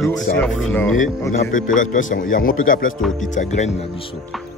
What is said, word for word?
Ça a fumé, on a préparé la place, il y a un peu de place pour quitter sa graine dans le biseau.